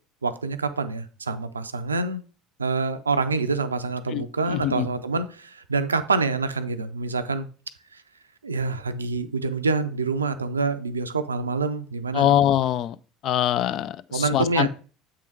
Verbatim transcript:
Waktunya kapan ya? Sama pasangan, eee, orangnya gitu sama pasangan atau Mhm bukan, mhm atau mhm. sama temen, dan kapan ya enakan gitu. Misalkan, ya lagi hujan-hujan di rumah atau enggak di bioskop malam-malam, gimana? Oh, eee, suasan Momentumnya.